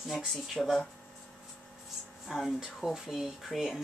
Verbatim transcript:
next to each other, and hopefully creating